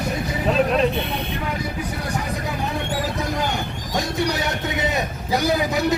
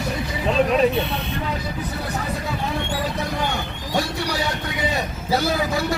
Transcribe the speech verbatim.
ಅಂತಿಮ ಯಾತ್ರೆಗೆ ಎಲ್ಲರೂ ಬಂದು